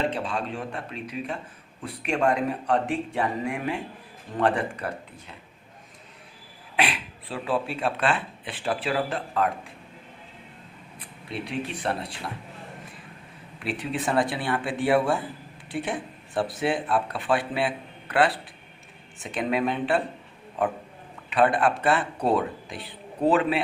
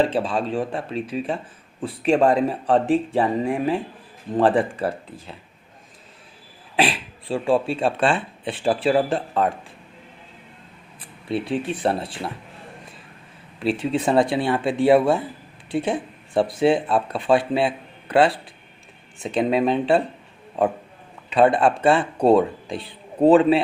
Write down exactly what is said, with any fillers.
का भाग जो होता है पृथ्वी का, उसके बारे में अधिक जानने में मदद करती है। सो so, टॉपिक आपका है स्ट्रक्चर ऑफ द अर्थ, पृथ्वी की संरचना। पृथ्वी की संरचना यहाँ पे दिया हुआ है, ठीक है। सबसे आपका फर्स्ट में क्रस्ट, सेकेंड में मेंटल और थर्ड आपका कोर। तो इस कोर में